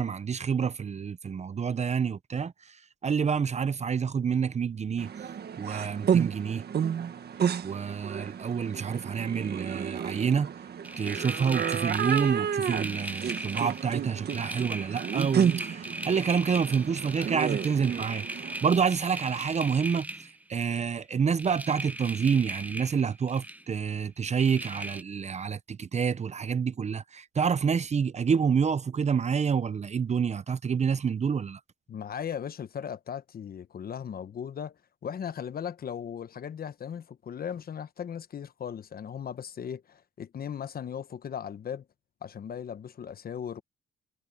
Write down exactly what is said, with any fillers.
ما عنديش خبرة في ال- في الموضوع ده يعني وبتاع. قال لي بقى مش عارف عايز اخد منك مية جنيه و200 أم جنيه أم أوف. والاول مش عارف هنعمل آه، عينة تشوفها وتشوف اللون وتشوف ال- الطباعة بتاعتها شكلها حلو ولا لأ و... بوم. قال لي كلام كده ما فهمتوش، فكده كده عايزك تنزل معايا. برضو عايز اسألك على حاجة مهمة. آه الناس بقى بتاعت التنظيم، يعني الناس اللي هتقف ت- تشيك على ال- على التيكيتات والحاجات دي كلها، تعرف ناس يجي اجيبهم يقفوا كده معايا ولا ايه الدنيا؟ هتعرف تجيب لي ناس من دول ولا لا؟ معايا يا باشا، الفرقة بتاعتي كلها موجودة. واحنا خلي بالك، لو الحاجات دي هتتعمل في الكلية مش هنحتاج ناس كتير خالص، يعني هما بس ايه، اتنين مثلا يقفوا كده على الباب عشان بقى يلبسوا الأساور